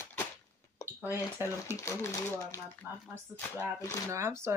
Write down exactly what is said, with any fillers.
Go ahead and tell them people who you are, my, my, my subscribers. You know, I'm sorry.